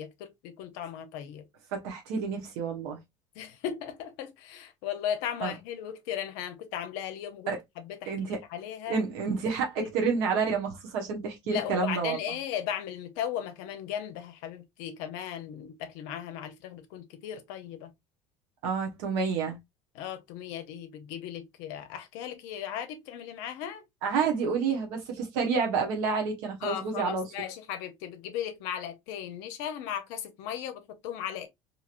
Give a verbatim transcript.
أكتر بيكون طعمها طيب. فتحتي لي نفسي والله. والله طعمها آه. حلو كتير. أنا كنت عاملاها اليوم وقلت حبيت أحكي انت لك عليها. انت حقك ترني عليا مخصوص عشان تحكي لي لا الكلام ده وبعدين والله. إيه بعمل متومة كمان جنبها حبيبتي، كمان تاكل معاها مع الفراخ بتكون كتير طيبة. اه التومية. اه التومية دي بتجيبي لك، أحكيها لك هي عادي بتعملي معاها. عادي قوليها بس في السريع بقى بالله عليك، انا خلاص اه جوزي على خلاص وصول. ماشي حبيبتي. بتجيبي لك معلقتين نشا مع كاسة مية وبتحطهم على